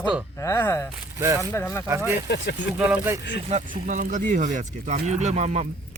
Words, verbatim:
হ্যাঁ হ্যাঁ ঠান্ডা ঠান্ডা আজকে শুকনো লঙ্কা শুকনো শুকনো লঙ্কা দিয়েই হবে আজকে। তো আমি ওগুলো